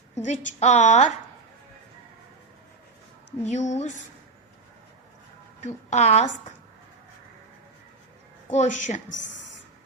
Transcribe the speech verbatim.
which are used to ask questions.